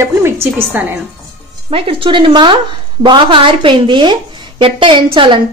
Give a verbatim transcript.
మీకు చూపిస్తాను నేను. మా ఇక్కడ చూడండి మా బాగా ఆరిపోయింది. ఎట్ట ఎంచాలంటే